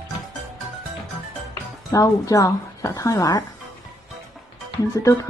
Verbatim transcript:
老五叫小汤圆儿，名字都特。